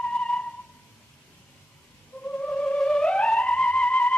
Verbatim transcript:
(no speech)